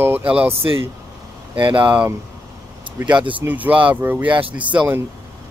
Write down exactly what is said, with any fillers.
L L C, and um, we got this new driver. We actually selling